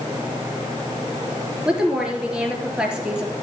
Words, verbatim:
With the morning began the perplexities of